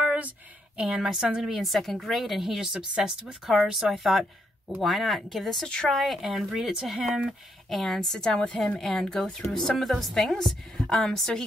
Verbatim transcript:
cars, and my son's going to be in second grade, and he's just obsessed with cars, so I thought, why not give this a try and read it to him and sit down with him and go through some of those things um, so he